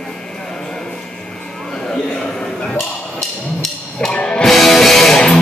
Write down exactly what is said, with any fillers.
Yeah.